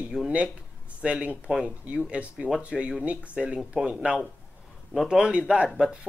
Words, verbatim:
unique selling point, U S P. What's your unique selling point? Now, not only that, but